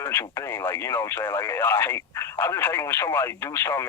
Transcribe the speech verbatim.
mental thing. Like, you know what I'm saying? Like, I hate, I just hate when somebody do something